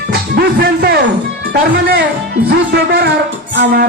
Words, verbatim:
বুঝছেন তো? তার মানে যুদ্ধ করার আমার